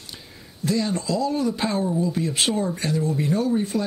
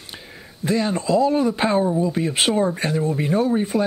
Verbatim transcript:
then all of the power will be absorbed and there will be no reflection.